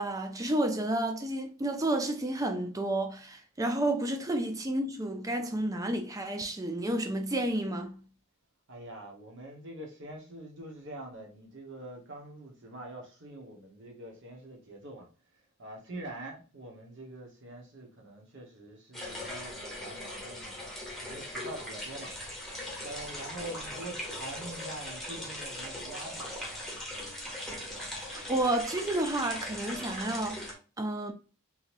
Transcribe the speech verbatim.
啊，只是我觉得最近要做的事情很多，然后不是特别清楚该从哪里开始，你有什么建议吗？哎呀，我们这个实验室就是这样的，你这个刚入职嘛，要适应我们这个实验室的节奏嘛。啊，虽然我们这个实验室可能确实是离我们这个别的学校比较远，嗯，然后你这个排弄一下，你最近有什么时间安排呀？我最近的话，可能想要，嗯。